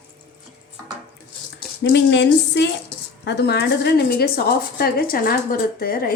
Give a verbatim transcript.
ನಿಮಗೆ ನೆನೆಸಿ ಅದು ಮಾಡಿದ್ರೆ ನಿಮಗೆ ಸಾಫ್ಟಾಗಿ ಚೆನ್ನಾಗಿ ಬರುತ್ತೆ ರೈಸ್.